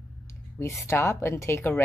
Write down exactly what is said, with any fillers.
We stop and take a rest.